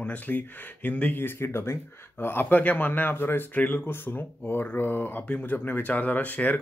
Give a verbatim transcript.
Honestly Hindi की इसकी dubbing. आपका क्या मानना है, आप जरा इस ट्रेलर को सुनो और आप भी मुझे अपने विचार जरा शेयर